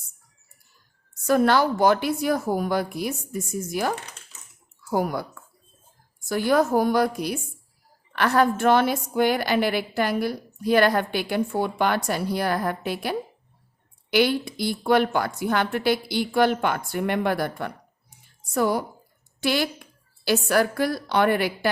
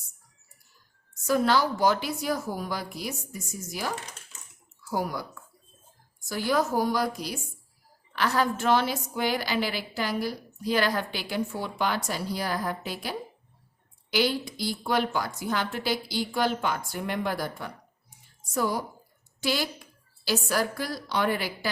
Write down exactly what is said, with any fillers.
So now what is your homework is, this is your homework. So your homework is, I have drawn a square and a rectangle. Here I have taken four parts and here I have taken eight equal parts. You have to take equal parts, remember that one. So take a circle or a rectangle.